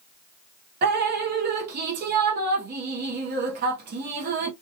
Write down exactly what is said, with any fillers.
Belle qui tient ma vie captive.